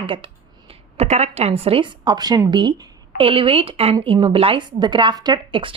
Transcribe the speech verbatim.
blanket. The correct answer is option B. Elevate and immobilize the grafted external